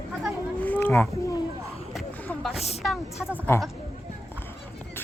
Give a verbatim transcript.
가자. 어. 잠깐만 식당 찾아서 갈까? 어.